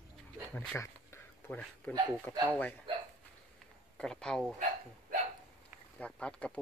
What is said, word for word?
บรรยากาศพูดนะเพื่อนปลูกกะเพราไว้กะเพราอยากพัดกะเพรา